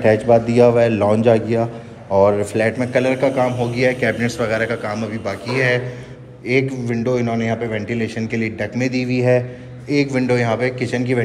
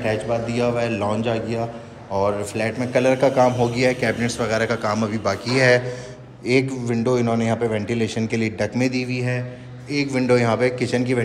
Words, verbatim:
Attach bath दिया हुआ है, लॉन्ज आ गया और फ्लैट में कलर का काम हो गया है। कैबिनेट्स वगैरह का काम अभी बाकी है। एक विंडो इन्होंने यहाँ पे वेंटिलेशन के लिए डक में दी हुई है, एक विंडो यहाँ पे किचन की